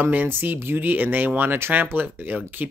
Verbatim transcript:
Men's Beauty and they want to trample it, you know, keep